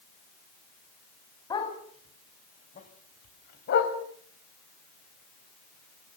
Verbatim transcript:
(no speech)